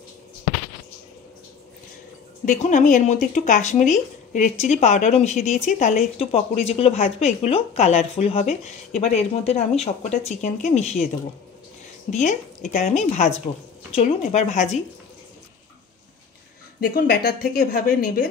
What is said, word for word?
দেখুন আমি এর মধ্যে একটু কাশ্মীরি রেড চিলি পাউডারও মিশিয়ে দিয়েছি, তাহলে একটু পকোড়ি যেগুলো ভাজবো এগুলো কালারফুল হবে। এবার এর মধ্যে আমি সবকটা চিকেনকে মিশিয়ে দেবো, দিয়ে এটা আমি ভাজবো। চলুন এবার ভাজি। দেখুন ব্যাটার থেকে এভাবে নেবেন,